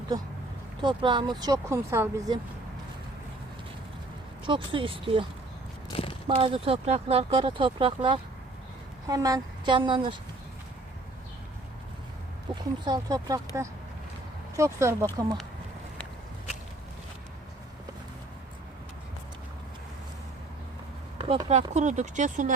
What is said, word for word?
Toprağımız çok kumsal bizim. Çok su istiyor. Bazı topraklar, kara topraklar hemen canlanır. Bu kumsal toprakta çok zor bakımı. Toprak kurudukça sular